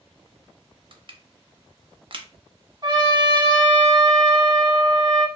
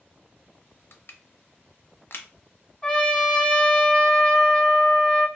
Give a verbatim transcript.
(no speech)